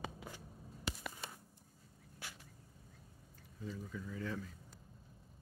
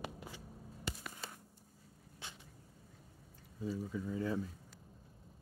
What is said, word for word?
They're looking right at me.